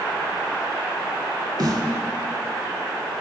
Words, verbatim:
(no speech)